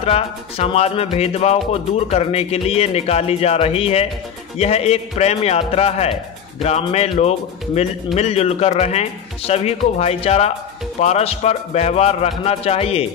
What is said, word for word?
यात्रा समाज में भेदभाव को दूर करने के लिए निकाली जा रही है। यह एक प्रेम यात्रा है। ग्राम में लोग मिल मिलजुल कर रहें, सभी को भाईचारा परस्पर व्यवहार रखना चाहिए।